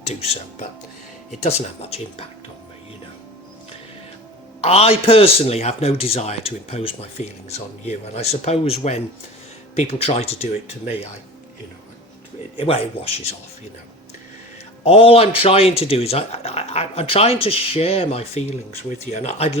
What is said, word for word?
do so, but it doesn't have much impact on me, you know. I personally have no desire to impose my feelings on you, and I suppose when people try to do it to me, I, you know, it, well, it washes off, you know. All I'm trying to do is I, I, I'm trying to share my feelings with you, and I'd